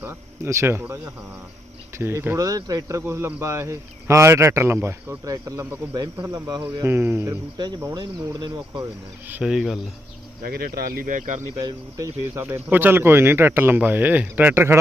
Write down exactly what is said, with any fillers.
ਅੱਛਾ ਥੋੜਾ ਜਿਹਾ ਹਾਂ ਠੀਕ ਹੈ ਥੋੜਾ ਜਿਹਾ ਟਰੈਕਟਰ ਕੁਝ ਲੰਬਾ ਇਹ ਹਾਂ ਇਹ ਟਰੈਕਟਰ ਲੰਬਾ ਕੋਈ ਟਰੈਕਟਰ ਲੰਬਾ ਕੋਈ ਬੈਂਪਰ ਲੰਬਾ ਹੋ ਗਿਆ ਫਿਰ ਬੂਟਿਆਂ 'ਚ ਬਾਉਣੇ ਨੂੰ ਮੋੜਨੇ ਨੂੰ ਔਖਾ ਹੋ ਜਾਂਦਾ ਸਹੀ ਗੱਲ ਜਾ ਕੇ ਟਰਾਲੀ ਬੈਕ ਕਰਨੀ ਪੈ ਬੂਟੇ 'ਚ ਫੇਰ ਸਭ ਬੈਂਪਰ ਉਹ ਚੱਲ ਕੋਈ ਨਹੀਂ ਟਰੈਕਟਰ ਲੰਬਾ ਏ ਟਰੈਕਟਰ